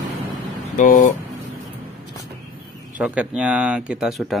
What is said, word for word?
Untuk soketnya kita sudah